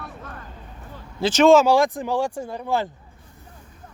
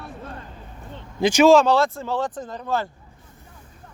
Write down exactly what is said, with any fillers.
Ничего, молодцы, молодцы, нормально.